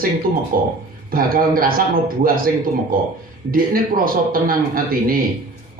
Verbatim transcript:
sing tumeka bakal ngrasakno buah sing tumeka. Ndekne krasa tenang atine,